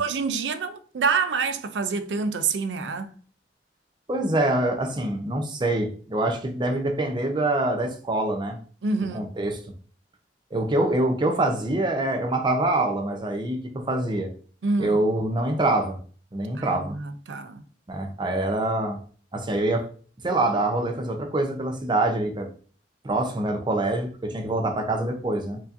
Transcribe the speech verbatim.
hoje em dia não dá mais para fazer tanto assim, né? Pois é, assim, não sei. Eu acho que deve depender da, da escola, né? Do Uhum. contexto. Eu, o que eu, eu- o que eu fazia é, eu matava a aula, mas aí o que, que eu fazia? Hum. Eu não entrava, eu nem entrava, Ah, tá. né? Aí era, assim, aí eu ia, sei lá, dar rolê, fazer outra coisa pela cidade ali, pra- próximo, né, do colégio, porque eu tinha que voltar para casa depois, né?